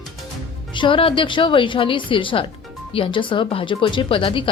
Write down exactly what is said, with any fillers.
शहराध्यक्ष वैशाली सिरसाट यांच्यासह भाजपचे पदाधिकारी